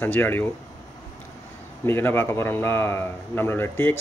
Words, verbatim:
Sanjay audio. இன்றைக்கி என்ன பார்க்க போகிறோம்னா நம்மளோட T X